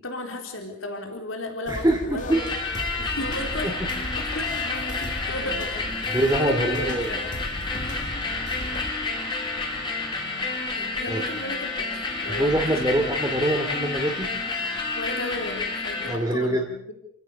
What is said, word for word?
طبعًا هافشل، طبعًا أقول ولا ولا واحد ولا واحد. 그래서 하나 더 있는 거예요. جوز أحمد ضروري أحمد ضروري محمد نجاتي؟ ولا ده ولا ده. آه، دي غريبة جدًا.